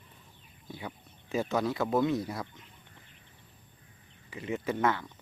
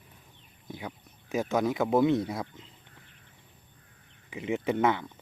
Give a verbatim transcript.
นี่ครับแต่ตอนนี้กับบ่มีนะครับก็เหลือแต่น้